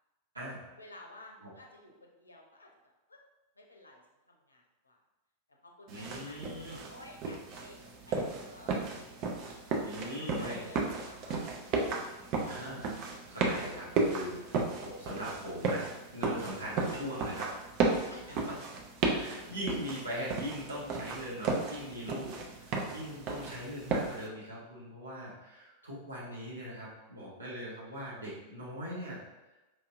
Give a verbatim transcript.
อาเวลาว่างครับคุณก็อาจจะอยู่คนเดียวก็อาจจะแบบเออไม่เป็นไรฉันทำงานดีกว่าแต่พอคุณอืทำงานมโอ๊ยนี่เอออืมไม่อาเข้าใจครับคือสำหรับผมอะเงินสำคัญทุกช่วงเลยครับยิ่งมีแฟนยิ่งต้องใช้เงินเนาะยิ่งมีลูกยิ่งต้องใช้เงินมากกว่าเดิมอีกครับคุณเพราะว่าทุกวันนี้เนี่ยนะครับบอกได้เลยนะครับว่าเด็กน้อยเนี่ย